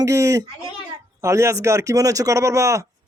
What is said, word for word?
কি আলিয়াস গার কি মনে হচ্ছে কটা পারবা?